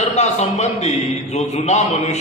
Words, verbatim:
संबंधी जो जुना मनुष्य